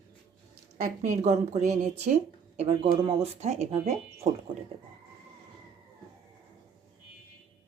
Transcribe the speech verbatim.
এক মিনিট গরম করে এনেছি। এবার গরম অবস্থায় এভাবে ফোল্ড করে দেব।